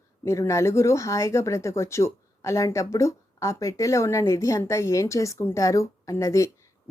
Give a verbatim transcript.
మీరు నలుగురు హాయిగా బ్రతకొచ్చు. అలాంటప్పుడు ఆ పెట్టెలో ఉన్న నిధి అంతా ఏం చేసుకుంటారు అన్నది.